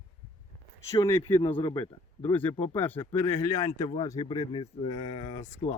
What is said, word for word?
Що необхідно зробити? Друзі, по-перше, перегляньте ваш гібридний склад.